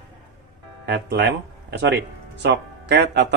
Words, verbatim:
headlamp, eh sorry, soket atau